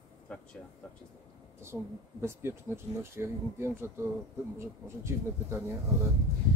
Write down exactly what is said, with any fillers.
w trakcie, w trakcie zlotu. To są bezpieczne czynności. Ja wiem, że to może, może dziwne pytanie, ale